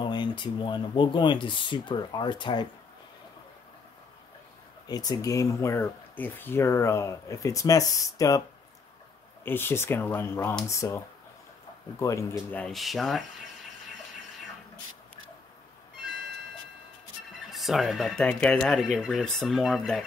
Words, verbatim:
into one. We'll go into Super R-Type. It's a game where if you're uh, if it's messed up, it's just gonna run wrong. So we'll go ahead and give that a shot. Sorry about that, guys. I had to get rid of some more of that